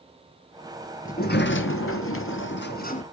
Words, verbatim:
(no speech)